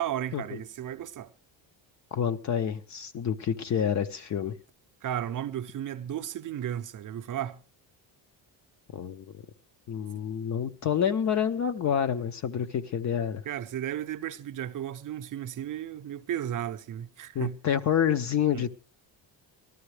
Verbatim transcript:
Da hora, hein, cara? Esse você vai gostar. Conta aí do que que era esse filme. Cara, o nome do filme é Doce Vingança. Já viu falar? Hum, Não tô lembrando agora, mas sobre o que que ele era. Cara, você deve ter percebido já que eu gosto de uns filmes assim meio, meio pesado, assim, né? Um terrorzinho de